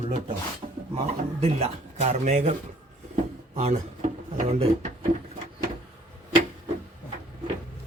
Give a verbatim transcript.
ഉള്ളു കേട്ടോ. ഇതില്ല, കാർമേഘം ആണ്. അതുകൊണ്ട്